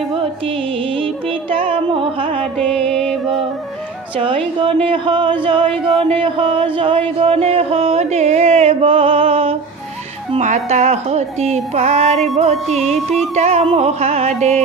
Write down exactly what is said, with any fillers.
পিতা মহাদেৱ জয় গণেশ জয় গণেশ জয় গণেশ দেৱ মাতা সতী পাৰ্বতী পিতা মহাদেৱ।